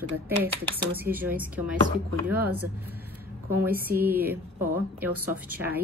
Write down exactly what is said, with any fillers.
da testa, que são as regiões que eu mais fico oleosa, com esse pó, é o Soft Eye.